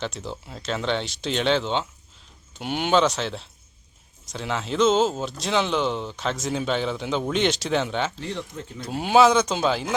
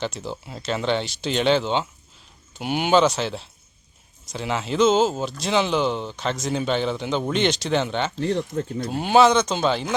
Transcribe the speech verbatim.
ಸಖತ್ತಿದು, ಯಾಕೆಂದರೆ ಇಷ್ಟು ಎಳೆದು ತುಂಬ ರಸ ಇದೆ ಸರಿನಾ. ಇದು ಒರಿಜಿನಲ್ ಕಾಗಜಿ ನಿಂಬೆ ಆಗಿರೋದ್ರಿಂದ ಹುಳಿ ಎಷ್ಟಿದೆ ಅಂದರೆ ತುಂಬ ಅಂದರೆ ತುಂಬ. ಇನ್ನು